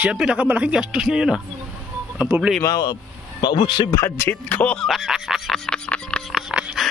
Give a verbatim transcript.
Siya ang pinakamalaking gastos ngayon ah. Ang problema, paubos yung budget ko.